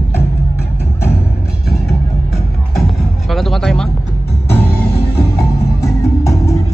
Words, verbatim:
Pagantukan tayo, ma.